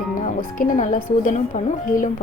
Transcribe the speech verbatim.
உங்கள் ஸ்கின்னை நல்லா சூதனும் பண்ணும், ஹீலும்